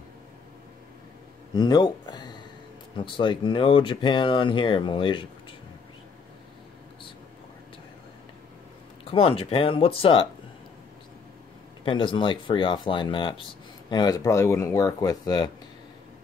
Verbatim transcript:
Nope. Looks like no Japan on here. Malaysia. Singapore, Thailand. Come on, Japan. What's up? Japan doesn't like free offline maps. Anyways, it probably wouldn't work with uh,